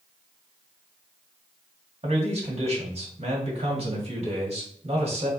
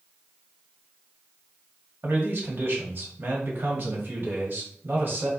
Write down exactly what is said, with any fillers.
Under these conditions, man becomes in a few days not a set